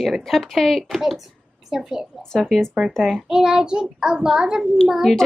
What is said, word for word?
You get a cupcake. It's Sophia's birthday. Sophia's birthday. And I drink a lot of my